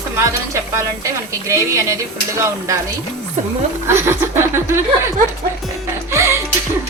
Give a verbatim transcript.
సమాధానం చెప్పాలంటే మనకి గ్రేవీ అనేది ఫుల్గా ఉండాలి.